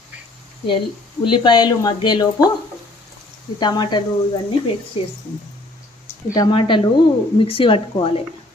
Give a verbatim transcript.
ఉల్లిపాయలు మగ్గేలోపు ఈ టమాటాలు ఇవన్నీ పేస్ట్ చేసుకుంటాం. ఈ టమాటాలు మిక్సీ పట్టుకోవాలి.